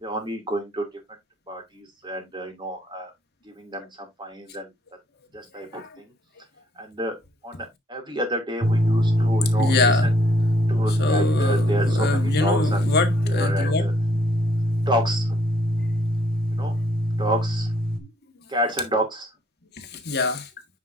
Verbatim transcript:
they're only going to different parties and uh, you know uh, giving them some fines and that, this type of thing. And uh, on every other day we used to you know Yeah. listen to So that uh, there are uh, so uh, many you know dogs on what uh, river and what uh, dogs, you know, dogs, cats and dogs. Yeah.